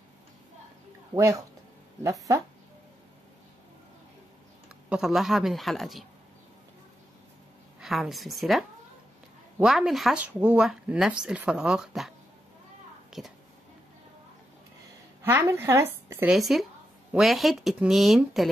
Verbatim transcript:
واخد لفة واطلعها من الحلقة دي. هعمل سلسلة واعمل حشو جوه نفس الفراغ ده كده. هعمل خمس سلاسل، واحد اتنين تلاتة